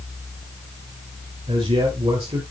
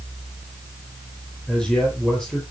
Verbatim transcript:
As yet, Wester